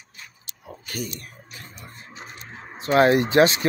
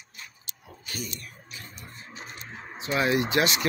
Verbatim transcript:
Okay. So I just